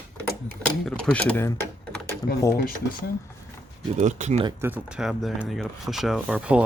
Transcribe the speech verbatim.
You gotta push it in and pull. Push this in? You gotta connect the little tab there, and you gotta push out or pull out.